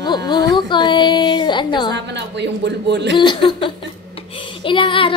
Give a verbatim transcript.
Bu buko ay ano? Kasama na po yung bulbul. Ilang araw